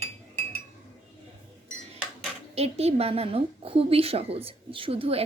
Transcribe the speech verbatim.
এটি বানানো খুবই সহজ, শুধু